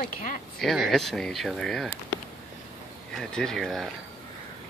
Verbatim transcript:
Like cats. Yeah, they're hissing at each other, yeah. Yeah, I did hear that.